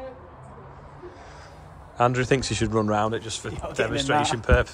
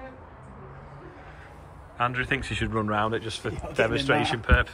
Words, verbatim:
Andrew thinks he should run round it just for demonstration purposes.